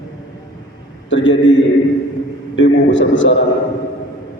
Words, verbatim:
terjadi demo besar-besaran